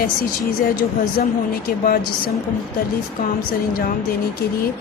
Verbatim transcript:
ऐसी चीज़ है जो हज़म होने के बाद जिस्म को मुख्तलिफ़ काम सर अंजाम देने के लिए